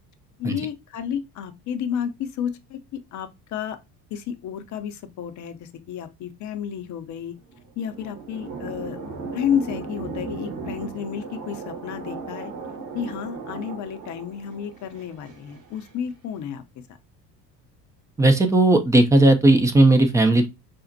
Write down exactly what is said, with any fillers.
हाँ ये जी। खाली आपके दिमाग की सोच है कि आपका किसी और का भी सपोर्ट है? जैसे कि आपकी फैमिली हो गई या फिर आपकी अ, फ्रेंड्स हैं कि होता है कि एक फ्रेंड्स ने मिलके कोई सपना देखा है कि हाँ, आने वाले टाइम में हम ये करने वाले हैं। उसमें कौन है आपके साथ? वैसे तो देखा जाए तो इसमें मेरी फैमिली